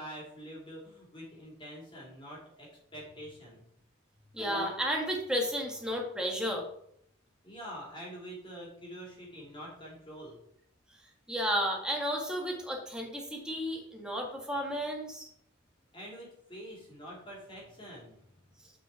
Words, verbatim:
life lived with intention, not expectation. Yeah, and with presence, not pressure. Yeah, and with uh, curiosity, not control. Yeah, and also with authenticity, not performance. And with faith, not perfection.